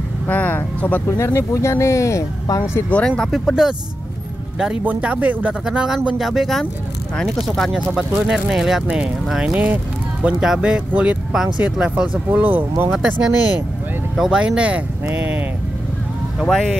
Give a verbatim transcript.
Nah, sobat kuliner nih punya nih pangsit goreng tapi pedes dari Bon Cabe. Udah terkenal kan Bon Cabe kan? Nah, ini kesukaannya sobat kuliner nih, lihat nih. Nah, ini Bon Cabe kulit pangsit level sepuluh. Mau ngetes nggak nih? Cobain deh. Nih. Cobain.